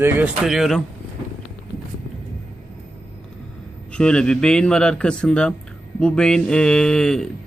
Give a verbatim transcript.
Size gösteriyorum. Şöyle bir beyin var arkasında. Bu beyin e,